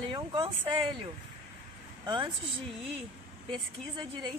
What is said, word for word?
E um conselho, antes de ir, pesquisa direitinho.